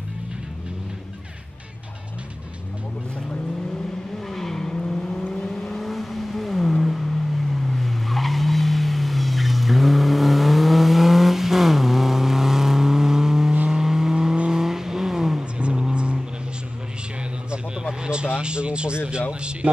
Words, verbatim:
Żeby mu powiedział.